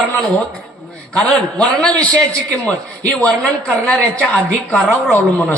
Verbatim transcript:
वर्णन होत, कारण वर्ण विषयाची किंमत ही वर्णन करणाऱ्याच्या अधिकारावर अवलंबून